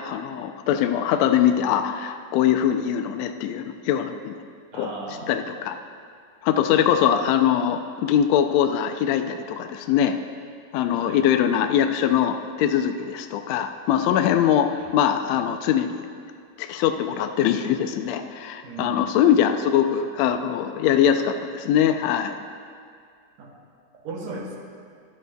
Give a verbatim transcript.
あの私も旗で見て、あこういうふうに言うのねっていうようなこう知ったりとか、あとそれこそあの銀行口座開いたりとかですね、あのいろいろな役所の手続きですとか、まあ、その辺も、まあ、あの常に付き添ってもらってるというですね、あのそういう意味じゃすごくあのやりやすかったですね。はい。お娘です。